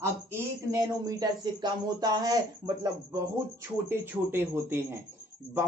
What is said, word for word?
अब एक नैनोमीटर से कम होता है मतलब बहुत छोटे छोटे होते हैं।